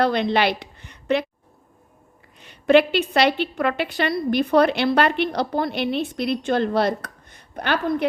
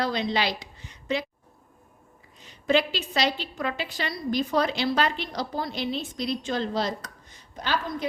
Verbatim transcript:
love and light. Practice psychic protection before embarking upon any spiritual work. आप उनके